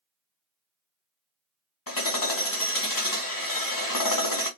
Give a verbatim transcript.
(no speech)